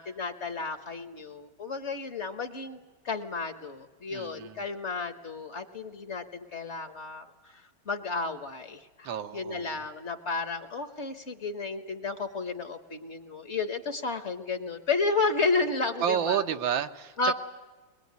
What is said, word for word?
tinatalakay niyo. Kumbaga yun lang, maging kalmado, yun, Mm. kalmado at hindi natin kailangang mag-away. Yun na Oo. lang na parang, "Okey, sige naintindihan ko kung yun ang opinyon mo. Iyon, eto sa'kin gano'n." Puwede mga gano'n lang, 'di Oo, ba? 'di ba? Tsak Op